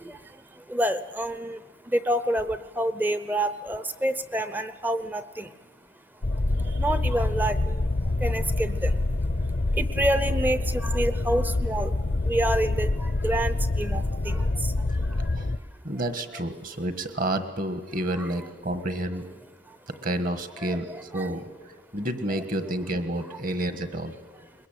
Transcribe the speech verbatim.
Well, um, they talked about how they wrap uh, space time and how nothing, not even light, can escape them. It really makes you feel how small we are in the grand scheme of things. That's true. So it's hard to even like comprehend that kind of scale. So did it make you think about aliens at all?